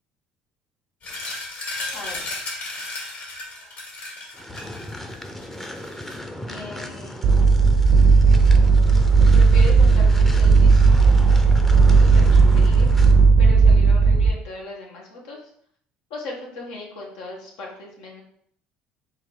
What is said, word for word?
Pero salir horrible en todas las demás fotos o ser fotogénico en todas partes menos